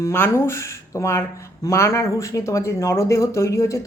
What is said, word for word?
মানুষ, তোমার মান আর হুঁশ নিয়ে তোমার যে নরদেহ তৈরি হয়েছে